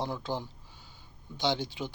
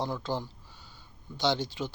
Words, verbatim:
অনটন, দারিদ্রতা